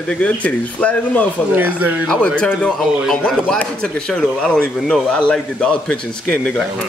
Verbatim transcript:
The good titties, flat as a motherfucker. Yeah, I, I was turned on. I, I wonder why she took her shirt off. I don't even know. I liked it. I was pinching skin, nigga. Like,